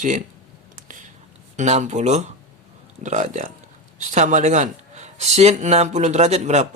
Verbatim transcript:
Sin enam puluh derajat. Sama dengan sin enam puluh derajat berapa?